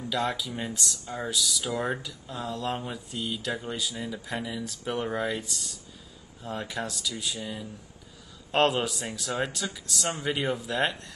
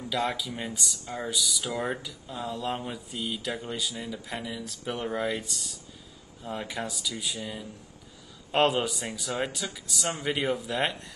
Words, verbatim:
documents are stored uh, along with the Declaration of Independence, Bill of Rights, uh, Constitution, all those things. So I took some video of that